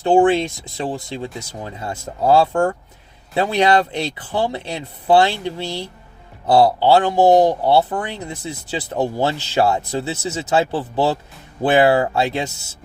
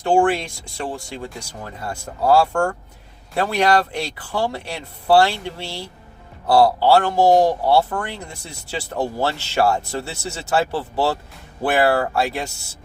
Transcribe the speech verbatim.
stories, so we'll see what this one has to offer. Then we have a Come and Find Me uh, Audible offering, and this is just a one-shot. So this is a type of book where I guess